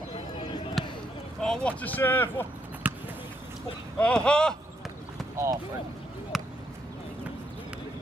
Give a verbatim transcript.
Oh, what a serve! What? Uh-huh! Oh, Fred.